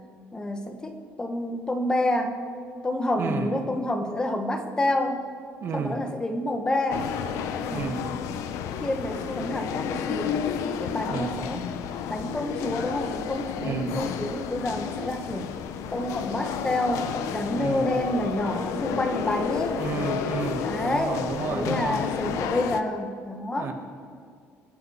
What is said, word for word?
ờ, sẽ thích tông tông be, tông hồng, nước Ừ. tông hồng thì sẽ là hồng pastel, sau đó là Ừ. sẽ đến màu be. Ừ. Thiên này xu đánh hạt các cái cái bài nó sẽ đánh công chúa đúng không? Công Ừ. công chúa bây giờ nó sẽ là kiểu tông hồng pastel, tông trắng nêu đen nhỏ nhỏ xung quanh cái bánh ấy. Ừ. Ừ. Đấy, Ờ, đúng rồi. đấy là sấy của bây giờ đó. À.